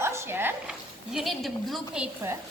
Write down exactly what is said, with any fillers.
Ocean, you need the blue paper.